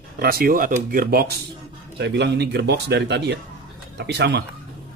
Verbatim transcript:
rasio atau gearbox. Saya bilang ini gearbox dari tadi ya, tapi sama.